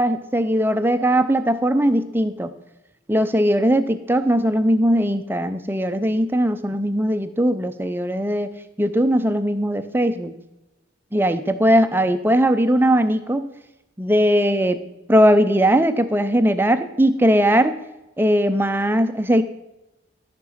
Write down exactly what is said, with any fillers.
seguidor de cada plataforma es distinto. Los seguidores de TikTok no son los mismos de Instagram, los seguidores de Instagram no son los mismos de YouTube, los seguidores de YouTube no son los mismos de Facebook. Y ahí, te puedes, ahí puedes abrir un abanico de probabilidades de que puedas generar y crear eh, más,